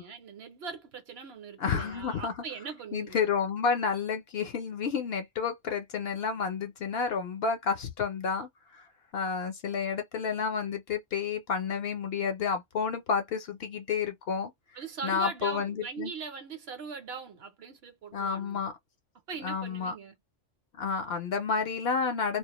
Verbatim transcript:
இந்த நெட்வொர்க் பிரச்சனைன்னு ஒண்ணு இருக்குதுங்க. அப்ப என்ன இது பண்ணுவீங்க? ரொம்ப நல்ல கேள்வி. நெட்வொர்க் பிரச்சனைலாம் வந்துச்சுன்னா ரொம்ப கஷ்டம் தான். அ சில இடத்துலலாம் வந்துட்டு பே பண்ணவே முடியாது. அப்போன்னு பார்த்து சுத்திக்கிட்டே இருக்கோம். அது நான் சர்வர் அப்போ டவுன் வந்துட்டு வங்கியில வந்து சர்வர் டவுன் அப்படின்னு சொல்லி போட்டுருவானுங்க. ஆமா, அப்ப என்ன ஆமா. பண்ணுவீங்க? ஆ அந்த மாரிலாம் நட